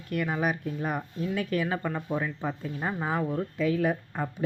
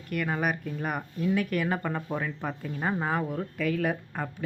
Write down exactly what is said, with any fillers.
நல்லா இருக்கீங்களா? இன்றைக்கி என்ன பண்ண போகிறேன்னு பார்த்தீங்கன்னா, நான் ஒரு டெய்லர். அப்படி